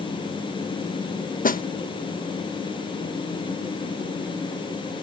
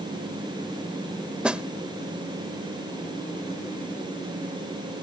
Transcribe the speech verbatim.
(no speech)